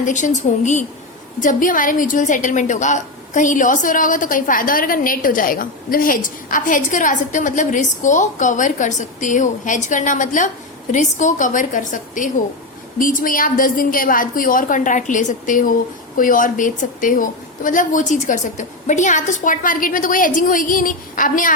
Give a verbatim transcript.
Transactions होंगी, जब भी हमारे म्यूचुअल सेटलमेंट होगा, कहीं लॉस हो रहा होगा तो कहीं फायदा हो रहा होगा, नेट हो जाएगा। मतलब हेज आप हेज करवा सकते हो, मतलब रिस्क को कवर कर सकते हो। हेज करना मतलब रिस्क को कवर कर सकते हो। बीच में आप दस दिन के बाद कोई और कॉन्ट्रैक्ट ले सकते हो, कोई और बेच सकते हो, तो मतलब वो चीज कर सकते हो। बट यहाँ तो स्पॉट मार्केट में तो कोई हेजिंग होगी ही नहीं। आपने